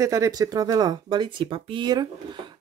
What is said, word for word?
Tady připravila balící papír